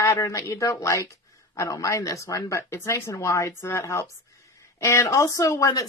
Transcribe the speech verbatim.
pattern that you don't like. I don't mind this one, but it's nice and wide, so that helps. And also one that